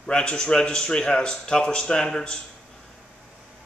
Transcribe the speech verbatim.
Ranchers Registry has tougher standards.